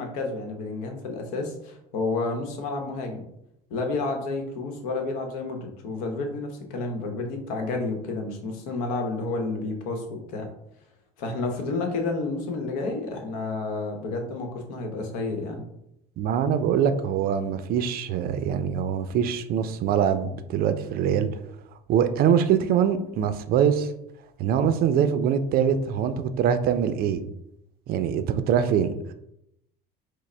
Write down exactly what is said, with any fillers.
مركزه، يعني بلينجهام في الاساس هو نص ملعب مهاجم، لا بيلعب زي كروس ولا بيلعب زي مودريتش. وفالفيردي نفس الكلام، فالفيردي بتاع جري وكده، مش نص الملعب اللي هو اللي بيباص وبتاع. فاحنا لو فضلنا كده الموسم اللي جاي احنا بجد موقفنا هيبقى سيء يعني. ما انا بقول لك هو مفيش يعني هو مفيش نص ملعب دلوقتي في الريال. وانا مشكلتي كمان مع سبايس ان هو مثلا زي في الجون التالت، هو انت كنت رايح تعمل ايه؟ يعني انت كنت رايح فين؟